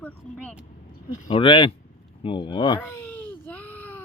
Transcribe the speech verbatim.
เปลือกของแรงของแรงโอ้โห